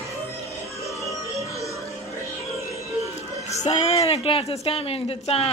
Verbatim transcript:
Santa Claus is coming to town.